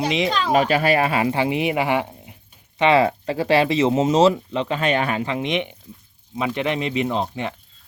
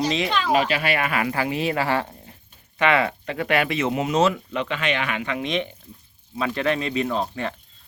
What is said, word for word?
มุมนี้เราจะให้อาหารทางนี้นะฮะถ้าตะกั่วแตนไปอยู่มุมนู้นเราก็ให้อาหารทางนี้มันจะได้ไม่บินออกเนี่ย